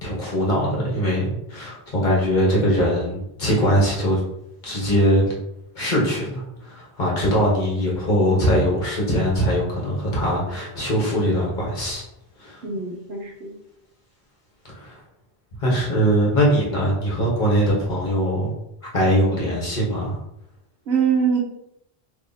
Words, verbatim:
挺苦恼的，因为总感觉这个人际关系就直接逝去了啊，直到你以后才有时间，才有可能和他修复这段关系。嗯，但是但是那你呢？你和国内的朋友还有联系吗？嗯。